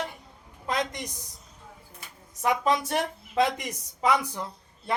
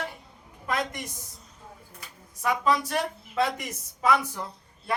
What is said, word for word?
पैंतीस, सात पाँच पैंतीस, पाँच सौ।